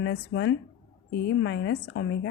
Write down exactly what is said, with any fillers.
minus one a minus omega